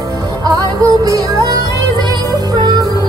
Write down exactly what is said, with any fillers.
I will be right.